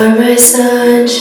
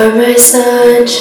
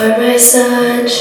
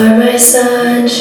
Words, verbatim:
By my side.